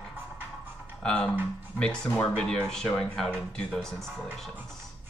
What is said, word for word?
um, make some more videos showing how to do those installations.